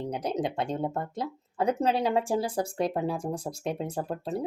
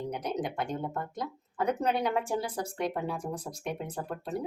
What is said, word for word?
இந்த பதிவில் பார்க்கலாம். அதுக்கு முன்னாடி நம்ம சேனலை சப்ஸ்கிரைப் பண்ணாதவங்க சப்ஸ்கிரைப் பண்ணி சப்போர்ட் பண்ணுங்கள்.